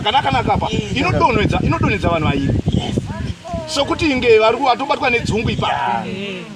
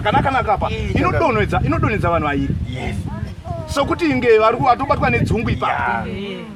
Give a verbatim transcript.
kana kana kapa inodonedza inodonedza vanhu vairi so kuti inge vari atobatwa nedzungu ipapo